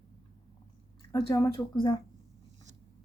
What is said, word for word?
Acı ama çok güzel.